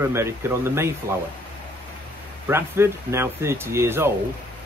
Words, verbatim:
America on the Mayflower. Bradford, now thirty years old,